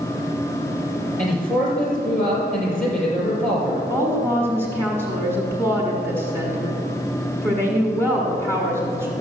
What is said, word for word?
and he forthwith drew up and exhibited a revolver. All Clausen's counselors applauded this sentiment, for they knew well the powers of